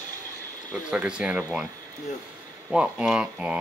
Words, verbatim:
Looks like it's the end of one. Yep. Wah, wah, wah.